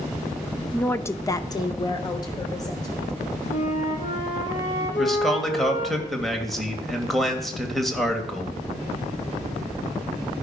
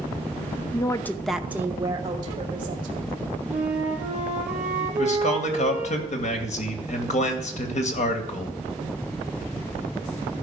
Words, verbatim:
Nor did that day wear out her resentment. Raskolnikov took the magazine and glanced at his article.